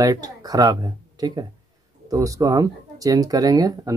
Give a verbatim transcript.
Light खराब है, ठीक है, तो उसको हम चेंज करेंगे।